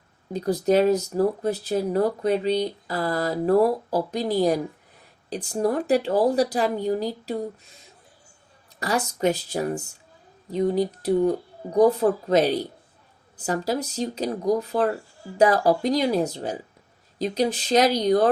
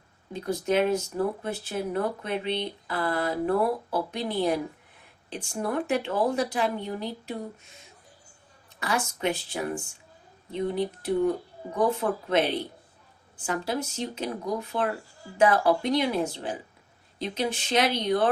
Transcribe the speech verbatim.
because there is no question, no query, uh, no opinion. It's not that all the time you need to ask questions, you need to go for query. Sometimes you can go for the opinion as well. You can share your